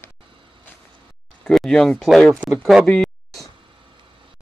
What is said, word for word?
Good young player for the Cubbies.